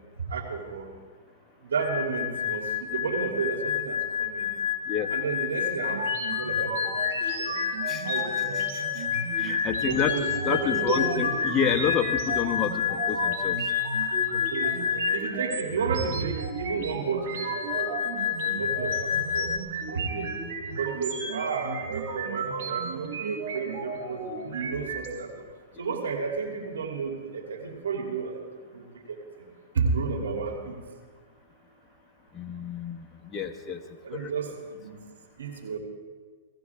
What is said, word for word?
alcohol, that moment was your body was there, something has to come in. Yeah. And then the next thing I have to do is all about conversation. How we talk. I think that is that is one thing. Yeah, a lot of people don't know how to compose themselves. Compose. If you take if you want to drink even one bottle, just a bottle, a bottle of alcohol a day, body will say, ah, alcohol, alcohol, and your brain automatically you know something like that. So most times I think people don't know the exact before you know that people pick everything. Rule number one, eat. Mm, yes, yes, it's very Just important. eat, eat well.